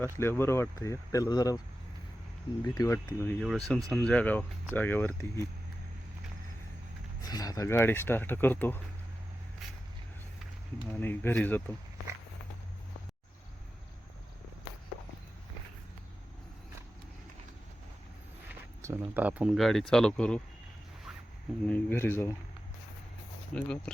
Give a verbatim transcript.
असल्यावर बरं वाटतं. एकट्याला जरा भीती वाटते. म्हणजे एवढं समसम जागा जाग्यावरती. चला आता गाडी स्टार्ट करतो आणि घरी जातो. चला आता आपण गाडी चालू करू आणि घरी जाऊ.